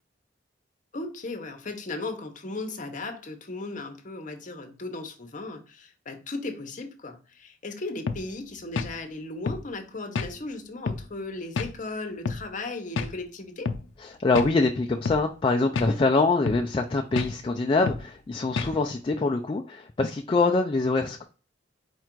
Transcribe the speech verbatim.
OK, ouais, en fait, finalement, quand tout le monde s'adapte, tout le monde met un peu, on va dire, d'eau dans son vin, bah, tout est possible, quoi. Est-ce qu'il y a des pays qui sont déjà allés loin dans la coordination, justement, entre les écoles, le travail et les collectivités? Alors oui, il y a des pays comme ça, hein. Par exemple, la Finlande et même certains pays scandinaves, ils sont souvent cités pour le coup, parce qu'ils coordonnent les horaires